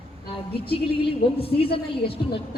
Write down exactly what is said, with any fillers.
ಗಿಚ್ಚಿ ಗಿಲಿ ಗಿಲಿ ಒಂದು ಸೀಸನ್ ಅಲ್ಲಿ ಎಷ್ಟು ನಗ್ತಾ